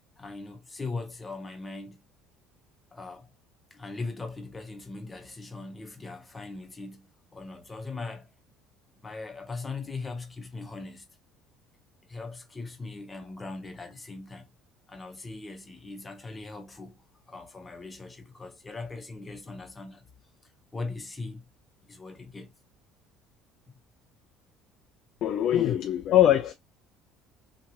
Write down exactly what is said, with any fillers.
and you know say what's on my mind, uh, and leave it up to the person to make their decision if they are fine with it or not. So I say my my uh, personality helps keeps me honest. It helps keeps me um grounded at the same time. And I would say yes, it is actually helpful um, for my relationship because the other person gets to understand that what they see is what they get. All right.